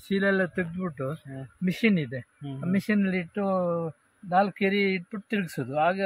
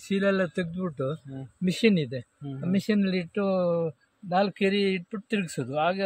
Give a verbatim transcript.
ಸೀಲೆಲ್ಲ ತೆಗೆದ್ಬಿಟ್ಟು ಮಿಷಿನ್ ಇದೆ ಮಿಷಿನಲ್ಲಿ ಇಟ್ಟು ನಾಲ್ಕು ಕೆರಿ ಇಟ್ಬಿಟ್ಟು ತಿರುಗಿಸೋದು ಆಗ